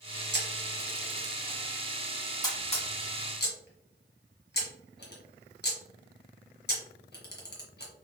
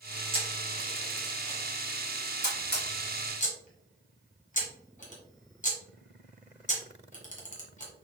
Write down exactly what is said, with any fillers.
(no speech)